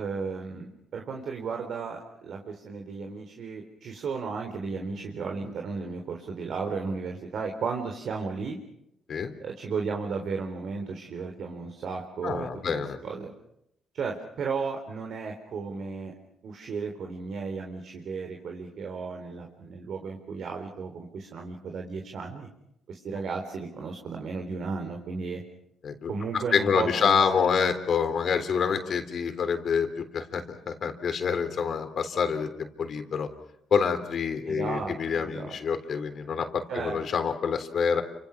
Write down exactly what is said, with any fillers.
Ehm, per quanto riguarda la questione degli amici, ci sono anche degli amici che ho all'interno del mio corso di laurea in università e quando siamo lì, Sì. ehm, ci godiamo davvero il momento, ci divertiamo un sacco e Ah, tutte queste bene. cose. Certo, però non è come uscire con i miei amici veri, quelli che ho nella nel luogo in cui abito, con cui sono amico da dieci anni. Questi ragazzi li conosco da meno di un anno, quindi Eh, due comunque non appartengono possono diciamo, essere ecco, magari sicuramente ti farebbe più pia piacere insomma passare del tempo libero con altri, ehm, tipi di esatto, amici, esatto. okay, quindi non appartengono Certo. diciamo a quella sfera